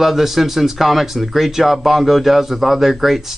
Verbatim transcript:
Love the Simpsons comics and the great job Bongo does with all their great stuff.